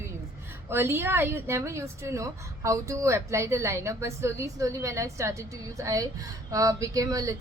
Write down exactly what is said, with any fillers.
use. Earlier I never used to know how to apply the liner, but slowly slowly when I started to use, I uh, became a little